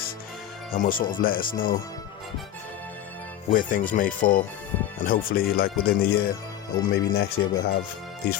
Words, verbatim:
and will sort of let us know where things may fall, and hopefully like within the year or maybe next year we'll have these